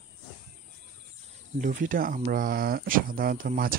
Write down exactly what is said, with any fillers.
লুভিটা আমরা সাধারণত মাছ